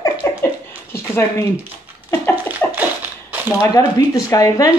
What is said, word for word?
Just because I'm mean. No, I gotta beat this guy eventually.